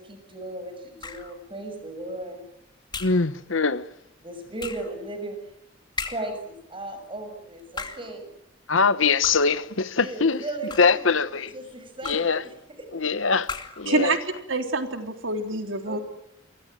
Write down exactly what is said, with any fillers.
keep doing what you're doing. Praise the Lord. Mm-hmm. The Spirit of the living Christ is all over this, okay? Obviously. Definitely. Yeah. Yeah. Can yeah. I just say something before you leave the room?